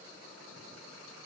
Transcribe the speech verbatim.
(no speech)